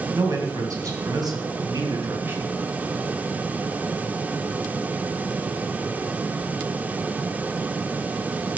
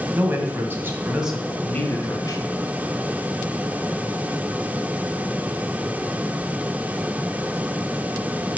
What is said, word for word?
no inferences permissible in either direction.